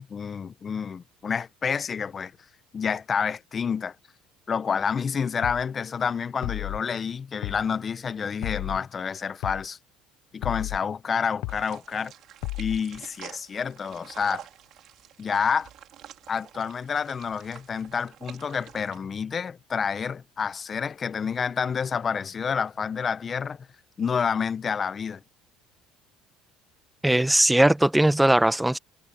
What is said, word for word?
un- un- una especie que pues ya estaba extinta. Lo cual a mí, sinceramente, eso también cuando yo lo leí, que vi las noticias, yo dije, no, esto debe ser falso. Y comencé a buscar, a buscar, a buscar. Y sí es cierto, o sea, ya actualmente la tecnología está en tal punto que permite traer a seres que técnicamente han desaparecido de la faz de la Tierra nuevamente a la vida. Es cierto, tienes toda la razón.